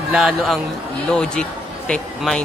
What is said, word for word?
lalo ang Logitech Mind